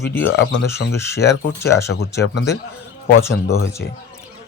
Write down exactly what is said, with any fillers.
Video আপনাদের সঙ্গে share করছি, আশা করছি আপনাদের পছন্দ হয়েছে।